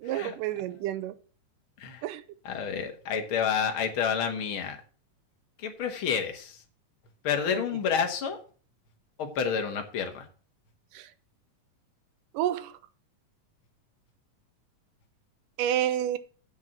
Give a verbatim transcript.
No, pues entiendo. A ver, ahí te va, ahí te va la mía. ¿Qué prefieres? ¿Perder un brazo o perder una pierna? Uf. Eh,